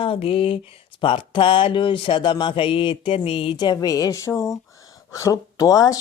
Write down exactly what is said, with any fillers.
സ്പർദ്ധാലു ശതമഹയേത്യ നീചവേഷോ ശ്രുത്വാ